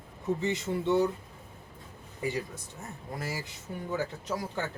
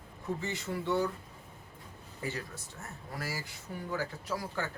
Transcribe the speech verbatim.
খুবই সুন্দর এই যে ড্রেসটা, হ্যাঁ অনেক সুন্দর একটা চমৎকার একটা